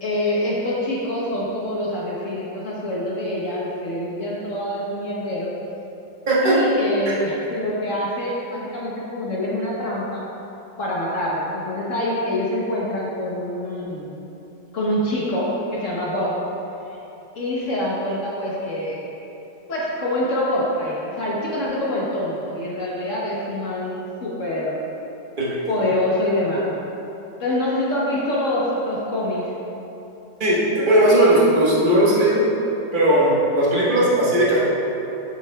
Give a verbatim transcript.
Eh, estos chicos son como los asesinos a sueldo de ella, los que limpian todo ese mierdero. Y eh, lo que hace es básicamente como ponerles una trampa para matarlos. Entonces ahí ellos se encuentran con un, con un chico que se llama Bob y se dan cuenta pues que, pues como entró Bob ahí. O sea, el chico se hace como el tonto y en realidad es un man súper poderoso y demás. Entonces no sé si tú has visto los, los cómics. Sí, bueno, más o menos, los, no los he leído, pero las películas así de que